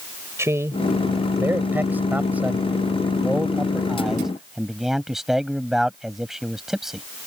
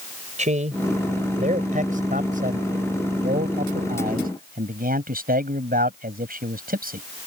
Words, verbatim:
She, Larry Peck stopped suddenly, rolled up her eyes, and began to stagger about as if she was tipsy.